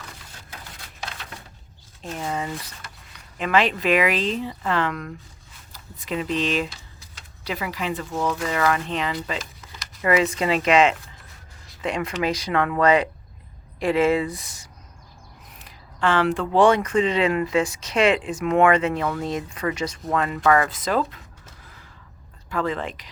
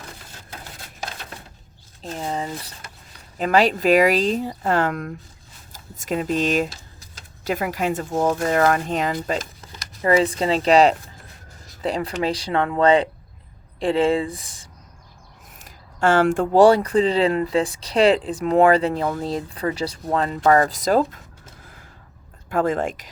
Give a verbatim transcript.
And it might vary. Um, it's going to be different kinds of wool that are on hand, but you're always going to get the information on what it is. Um, the wool included in this kit is more than you'll need for just one bar of soap. Probably like